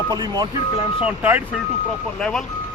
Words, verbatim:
Properly mounted clamps on tight, filled to proper level.